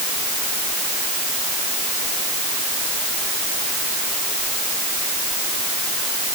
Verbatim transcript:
(no speech)